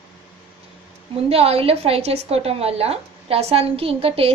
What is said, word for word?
ముందే ఆయిల్లో ఫ్రై చేసుకోవటం వల్ల రసానికి ఇంకా టేస్ట్